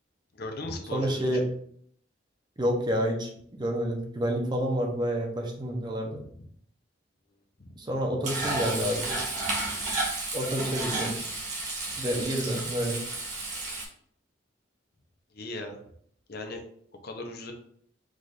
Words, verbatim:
Gördün mü Sonra spor? şey yok ya hiç görmedim. Güvenlik falan vardı bayağı yaklaştırmıyorlardı. Sonra otobüsüm geldi abi. Otobüse gittim. Ve girdim böyle. İyi ya. Yani o kadar ucuza